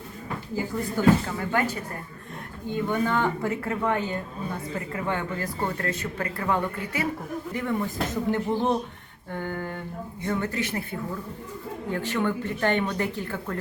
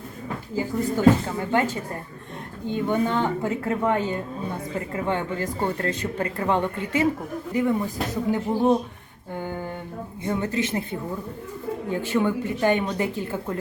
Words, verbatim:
як листочками, бачите? І вона перекриває, у нас перекриває обов'язково, треба, щоб перекривало клітинку. Дивимося, щоб не було е, геометричних фігур. Якщо ми вплітаємо декілька кольорів,